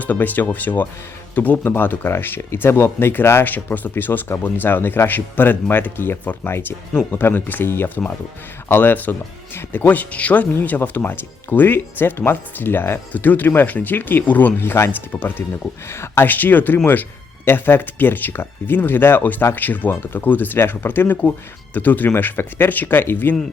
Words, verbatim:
просто без цього всього, то було б набагато краще. І це була б найкраща просто присоска, або, не знаю, найкращий предмет, який є в Фортнайті. Ну, напевно, після її автомату. Але все одно. Так ось, що змінюється в автоматі? Коли цей автомат стріляє, то ти отримаєш не тільки урон гігантський по противнику, а ще й отримуєш ефект перчика. Він виглядає ось так червоно. Тобто, коли ти стріляєш по противнику, то ти отримаєш ефект перчика, і він